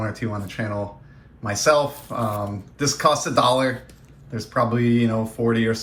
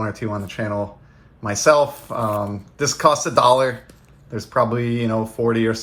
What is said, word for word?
one or two on the channel myself. Um, this costs a dollar. There's probably, you know, forty or